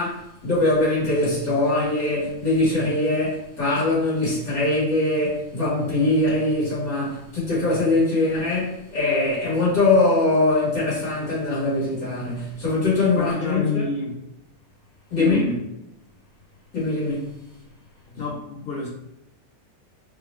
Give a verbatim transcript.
dove ovviamente le storie, le dicerie parlano di streghe, vampiri, insomma tutte cose del genere, è, è molto interessante andarla a visitare, soprattutto in Guardian. Dimmi. Dimmi, dimmi. No, quello